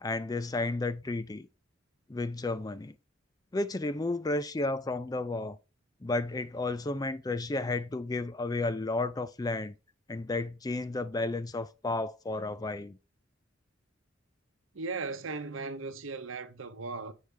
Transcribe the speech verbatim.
and they signed the treaty with Germany, which removed Russia from the war. But it also meant Russia had to give away a lot of land, and that changed the balance of power for a while. Yes, and when Russia left the war,